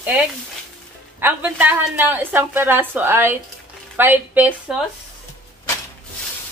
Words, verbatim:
egg. Ang bentahan ng isang peraso ay five pesos.